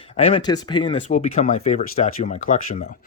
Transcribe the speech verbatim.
I am anticipating this will become my favorite statue in my collection, though.